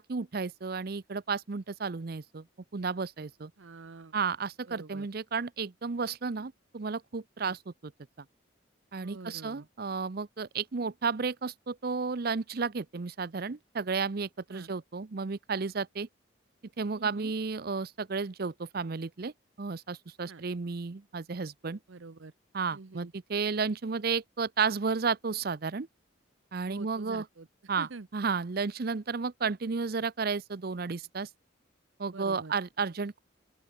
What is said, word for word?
की उठायचं आणि इकडं पाच मिनिटं चालून यायचं. मग पुन्हा बसायचं. हां, हां, असं करते बरोबर. म्हणजे कारण एकदम बसलं ना, तुम्हाला खूप हं. त्रास होतो त्याचा. आणि कसं बरं. अ, मग एक मोठा ब्रेक असतो तो लंचला घेते मी साधारण. सगळे आम्ही एकत्र हां. जेवतो. मग मी खाली जाते. तिथे मग हं, हं. आम्ही अ, सगळेच जेवतो फॅमिलीतले. अ, हां. सासू-सासरे, मी, माझे हसबंड. बरोबर. हां, हं, मग हं. तिथे लंचमध्ये एक तासभर जातोच साधारण आणि हो, तो मग अ, जातोच. हां, हां, लंचनंतर मग कंटिन्यूअस जरा करायचं दोन अडीच तास. मग अ, बरोबर. अर अर्जंट